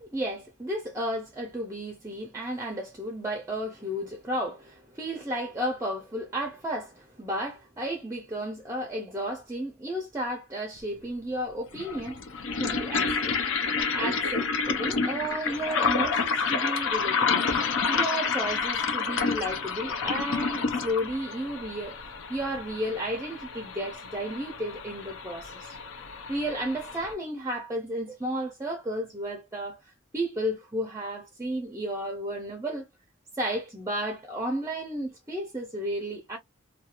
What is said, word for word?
Yes, this urge uh, to be seen and understood by a huge crowd feels like a powerful at first, but uh, it becomes uh, exhausting. You start uh, shaping your opinions to be acceptable, uh, your emotions to be relatable, your choices to be likable, and slowly you rea- your real identity gets diluted in the process. Real understanding happens in small circles with uh, people who have seen your vulnerable sides, but online spaces rarely